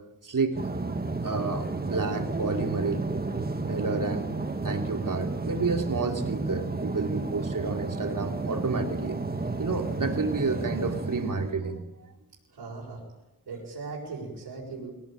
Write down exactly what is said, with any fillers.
Slick uh, black polymer mailer and thank you card. Maybe a small sticker it will be posted on Instagram automatically. You know, that will be a kind of free marketing. Ha ha. Exactly, exactly.